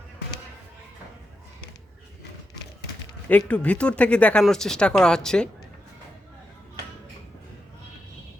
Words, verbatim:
একটু ভিতর থেকে দেখানোর চেষ্টা করা হচ্ছে।